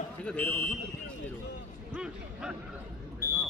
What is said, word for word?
제가 내려가면 선배도 같이 내려가. 내가